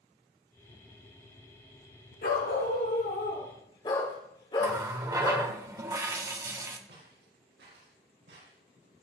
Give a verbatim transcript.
(no speech)